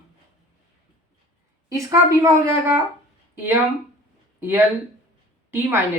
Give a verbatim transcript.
इसका बीमा हो जाएगा एम एल टी माइनस